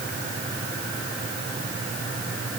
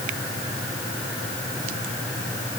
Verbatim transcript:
(no speech)